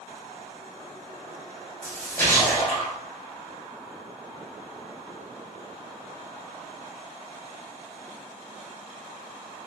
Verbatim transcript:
(no speech)